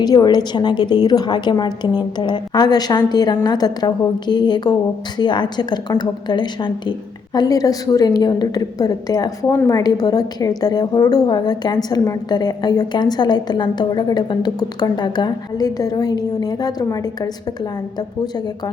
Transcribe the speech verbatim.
Video ಒಳ್ಳೆ ಚೆನ್ನಾಗಿದೆ ಇರು ಹಾಗೆ ಮಾಡ್ತೀನಿ ಅಂತಾಳೆ. ಆಗ ಶಾಂತಿ ರಂಗನಾಥ್ ಹತ್ರ ಹೋಗಿ ಹೇಗೋ ಒಪ್ಸಿ ಆಚೆ ಕರ್ಕೊಂಡು ಹೋಗ್ತಾಳೆ ಶಾಂತಿ. ಅಲ್ಲಿರೋ ಸೂರ್ಯನ್ಗೆ ಒಂದು ಟ್ರಿಪ್ ಬರುತ್ತೆ. ಫೋನ್ ಮಾಡಿ ಬರೋಕ್ಕೆ ಹೇಳ್ತಾರೆ. ಹೊರಡುವಾಗ ಕ್ಯಾನ್ಸಲ್ ಮಾಡ್ತಾರೆ. ಅಯ್ಯೋ ಕ್ಯಾನ್ಸಲ್ ಆಯ್ತಲ್ಲ ಅಂತ ಒಳಗಡೆ ಬಂದು ಕುತ್ಕೊಂಡಾಗ ಅಲ್ಲಿದ್ದ ರೋಹಿಣಿ ಇವನು ಹೇಗಾದ್ರೂ ಮಾಡಿ ಕಳಿಸ್ಬೇಕಲ್ಲ ಅಂತ ಪೂಜೆಗೆ ಕಾಲ್